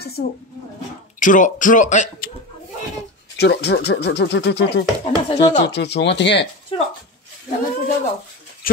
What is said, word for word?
susu. Curo, curo, eh. Curo, curo, curo, curo, curo, curo, curo. Curo, curo, curo, curo, curo, curo, curo, curo, curo, curo, curo, curo, curo, curo, curo, curo, curo, curo, curo, curo, curo, curo, curo, curo, curo, curo, curo, curo, curo, curo, curo,